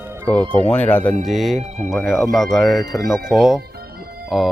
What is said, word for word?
그 공원이라든지 공원에 음악을 틀어놓고 어